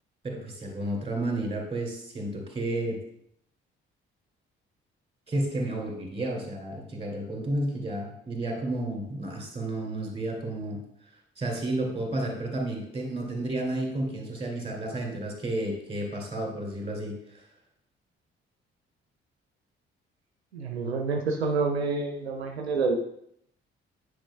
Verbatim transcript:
pero pues de alguna otra manera, pues siento que, que es que me aburriría, o sea, llegaría al punto en el que ya diría como, no, esto no, no es vida como, o sea, sí, lo puedo pasar, pero también te- no tendría nadie con quien socializar las aventuras que, que he pasado, por decirlo así. Y a mí realmente eso no me, no me genera